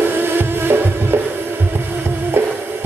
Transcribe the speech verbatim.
(no speech)